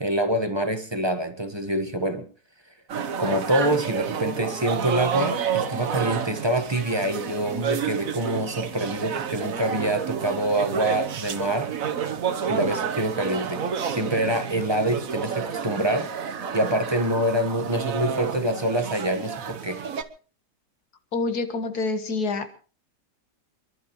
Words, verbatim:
el agua de mar es helada. Entonces yo dije, bueno, como todos, y de repente siento el agua, estaba caliente, estaba tibia, y yo me quedé como sorprendido porque nunca había tocado agua de mar y la había sentido caliente. Siempre era helada y te tenías que acostumbrar, y aparte no eran, mu- no son muy fuertes las olas allá, no sé por qué. Oye, como te decía,